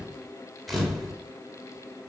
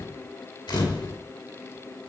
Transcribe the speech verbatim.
(no speech)